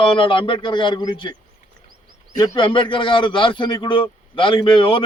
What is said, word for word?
ఉన్నాడు అంబేద్కర్ గారి గురించి చెప్పి అంబేద్కర్ గారు దార్శనికుడు, దానికి మేము ఎవరు